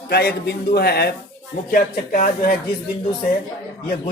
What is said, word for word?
का एक बिंदु है, मुख्य अक्ष का जो है जिस बिंदु से ये